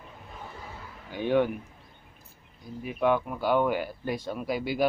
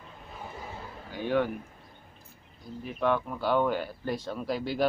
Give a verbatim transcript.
Ayun. Hindi pa ako mag-away. At least ang kaibigan